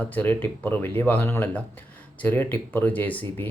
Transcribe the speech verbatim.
ചെറിയ ടിപ്പർ, വലിയ വാഹനങ്ങളല്ല, ചെറിയ ടിപ്പർ, ജെ സി ബി,